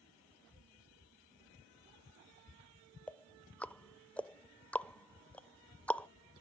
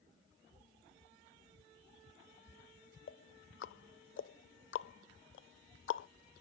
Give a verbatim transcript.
(no speech)